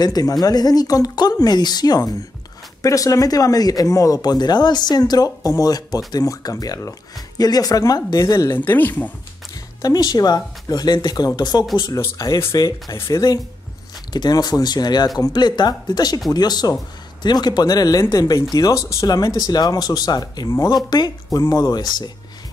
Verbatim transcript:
lentes manuales de Nikon con medición, pero solamente va a medir en modo ponderado al centro o modo spot, tenemos que cambiarlo, y el diafragma desde el lente mismo. También lleva los lentes con autofocus, los A F, A F D, que tenemos funcionalidad completa. Detalle curioso, tenemos que poner el lente en veintidós, solamente si la vamos a usar en modo P o en modo S.